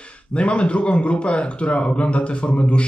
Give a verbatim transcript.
No i mamy drugą grupę, która ogląda te formy dłuższe